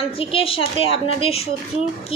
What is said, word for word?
তান্ত্রিকের সাথে আপনাদের শত্রুর কি